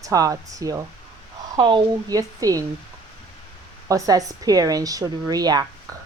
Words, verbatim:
taught you how you think us as parents should react